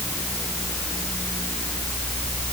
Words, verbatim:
(no speech)